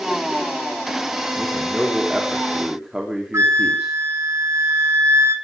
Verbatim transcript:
Make a noble effort for the recovery of your peace.